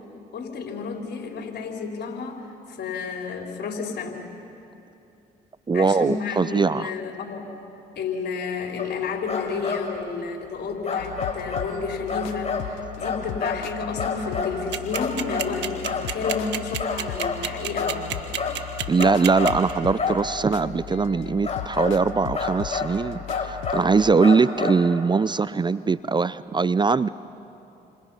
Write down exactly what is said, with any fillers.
قلت الامارات دي الواحد عايز يطلعها في في راس السنه، واو، عشان بقى ال- فظيعة. اه ال- الالعاب الناريه والاضاءات بتاعت برج خليفه. دي بتبقى حاجه اصلا في التلفزيون وهم، تخيل ان انت تشوفها على الحقيقه. لا لا لا، انا حضرت راس سنة قبل كده من قيمة حوالي اربع او خمس سنين. انا عايز اقول لك المنظر هناك بيبقى واحد، اي نعم،